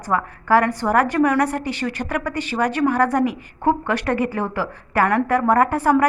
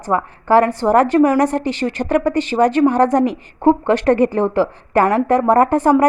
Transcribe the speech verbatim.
वाचवा, कारण स्वराज्य मिळवण्यासाठी शिवछत्रपती शिवाजी महाराजांनी खूप कष्ट घेतले होतं. त्यानंतर मराठा साम्राज्य